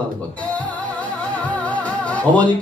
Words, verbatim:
어머니